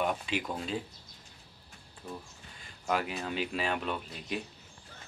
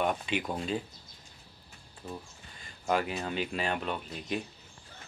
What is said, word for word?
आप ठीक होंगे। तो आगे हम एक नया ब्लॉग लेके